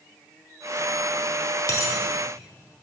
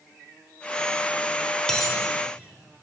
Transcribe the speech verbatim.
(no speech)